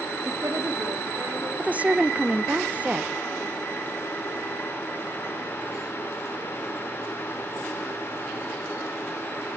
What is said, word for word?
But the servant coming back said,